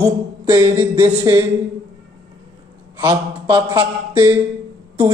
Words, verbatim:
গুপ্তের দেশে হাত পা থাকতে